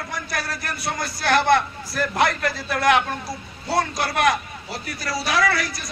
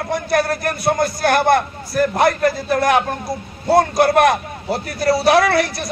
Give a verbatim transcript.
पंचायत रे जेन समस्या हवा से भाईटा जिते आपन को फोन करबा अतीत रे उदाहरण है।